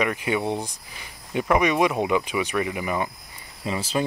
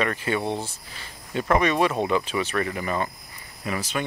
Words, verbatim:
better cables, it probably would hold up to its rated amount. And I'm swinging